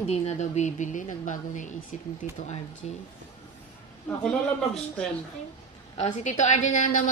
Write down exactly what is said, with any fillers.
Hindi na daw bibili. Nagbago na yung isip ni Tito R J. Ako na lang mag-spend. Oh, si Tito R J na lang daw